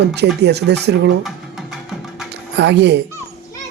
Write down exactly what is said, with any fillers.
ಪಂಚಾಯಿತಿಯ ಸದಸ್ಯರುಗಳು ಹಾಗೆಯೇ